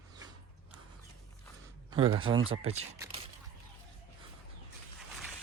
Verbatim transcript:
बघा सोनचाफ्याची